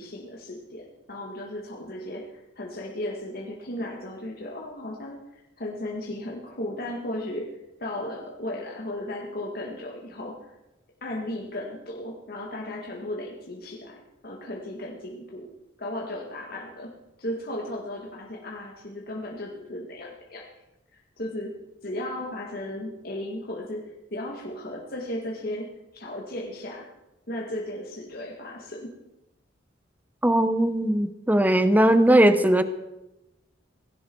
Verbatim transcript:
性的事件，然后我们就是从这些很随机的事件去听来之后，就觉得哦，好像很神奇、很酷，但或许到了未来或者再过更久以后，案例更多，然后大家全部累积起来，然后科技更进步，搞不好就有答案了。就是凑一凑之后就发现啊，其实根本就只是怎样怎样，就是只要发生 A 或者是只要符合这些这些条件下，那这件事就会发生。哦，对，那那也只能